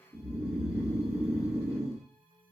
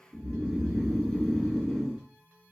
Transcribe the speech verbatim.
(no speech)